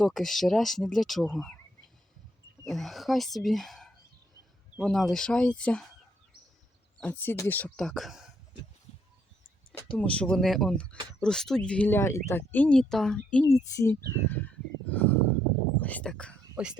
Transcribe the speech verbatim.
Соки з черешні для чого? Хай собі вона лишається, а ці дві, щоб так. Тому що вони он, ростуть в гілля і так, і ні та, і ні ці. Ось так, ось так.